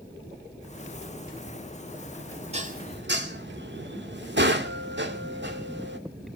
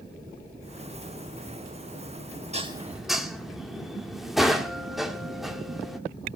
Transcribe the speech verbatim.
(no speech)